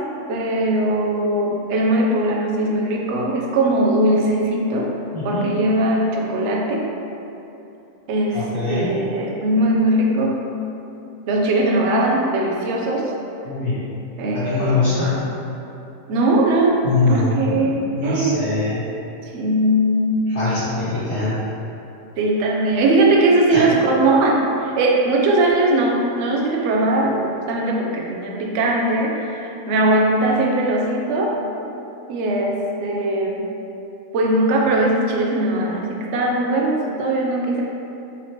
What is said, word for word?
pero el mole poblano sí es muy rico. Es como dulcecito porque Ujú. lleva chocolate. Ok. Este, es muy, muy rico. Los chiles en nogada, deliciosos. Uy, a mí no me Eh, gustan. no, no, ¿por No, qué? no sé. Sí, Falsa mexicana. sí, también. Y fíjate que esos sí los como. Eh, muchos años no, no los quise probar justamente porque tiene picante. Mi abuelita siempre los hizo y este, pues nunca probé esos chiles en nogada, así que estaban muy buenos, todavía no quise.